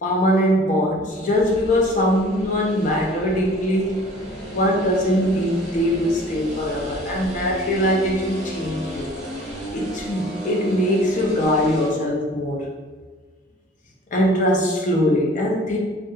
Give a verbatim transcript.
permanent bonds. Just because someone matter deeply, one doesn't mean they will stay forever. And that realization change you. It, it makes you guard yourself more and trust slowly and think